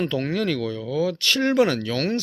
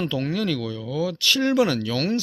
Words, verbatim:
동년이고요. 칠 번은 용